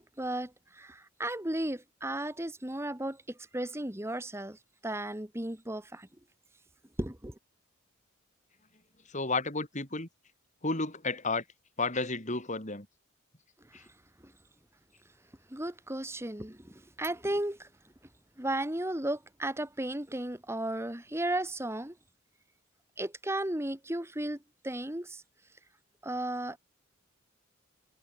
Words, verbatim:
But I believe art is more about expressing yourself than being perfect. So, what about people who look at art? What does it do for them? Good question. I think when you look at a painting or hear a song, it can make you feel things uh,